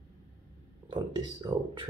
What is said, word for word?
on this whole trip.